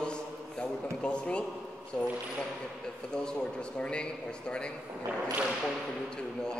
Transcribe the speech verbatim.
that we're going to go through. So if, if for those who are just learning or starting, you know, these are important for you to know